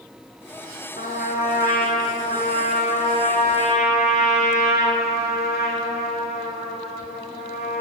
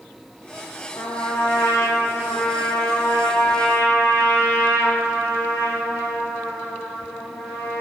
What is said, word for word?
(no speech)